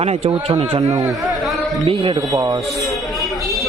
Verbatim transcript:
આને ચૌદસો ને છન્નું બી ગ્રેડ કપાસ